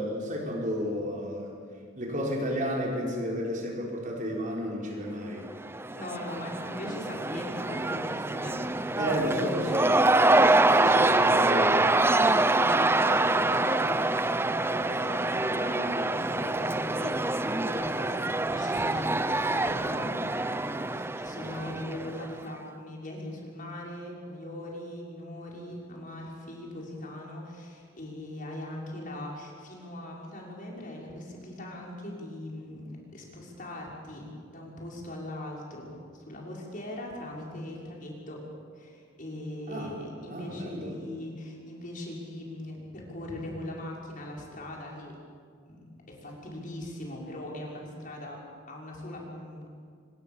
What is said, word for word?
Sai quando uh, le cose italiane pensi di averle sempre portate di mano e non ci vai mai? No, no, invece come viaggi sul mare, Migliori, Mori, Amalfi, Positano, e hai anche la, fino a metà novembre hai la possibilità anche di spostarti da un posto all'altro sulla costiera tramite il traghetto, e ah, invece, ah, di, invece di percorrere con la macchina la strada, che è fattibilissimo, però è una strada a una sola